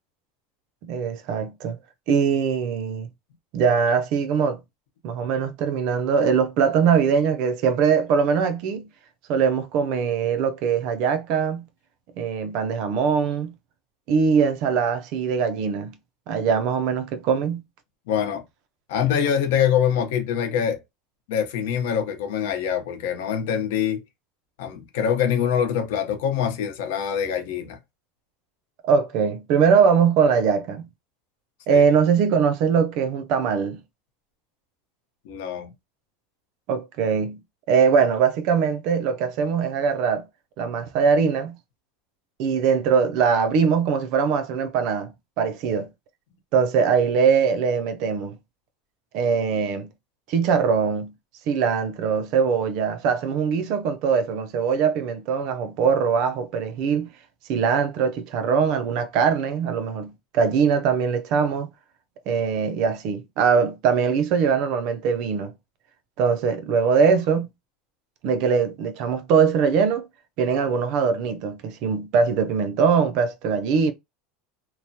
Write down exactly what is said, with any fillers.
Exacto. Y ya así como más o menos terminando, en los platos navideños, que siempre, por lo menos aquí, solemos comer lo que es hallaca, eh, pan de jamón y ensalada así de gallina. Allá más o menos que comen. Bueno, antes de yo decirte que comemos aquí, tienes que definirme lo que comen allá, porque no entendí, am, creo que ninguno de los otros platos. ¿Cómo así ensalada de gallina? Ok, primero vamos con la hallaca. Eh, Sí, no sé si conoces lo que es un tamal. no, Ok. Eh, bueno, básicamente lo que hacemos es agarrar la masa de harina y dentro la abrimos como si fuéramos a hacer una empanada, parecido. Entonces ahí le, le metemos eh, chicharrón, cilantro, cebolla. O sea, hacemos un guiso con todo eso, con cebolla, pimentón, ajo porro, ajo, perejil, cilantro, chicharrón, alguna carne, a lo mejor gallina también le echamos eh, y así. Ah, también el guiso lleva normalmente vino. Entonces, luego de eso de que le, le echamos todo ese relleno, vienen algunos adornitos, que si un pedacito de pimentón, un pedacito de gallina,